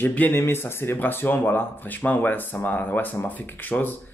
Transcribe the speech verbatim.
J'ai bien aimé sa célébration, voilà. Franchement, ouais, ça m'a ouais, ça m'a fait quelque chose.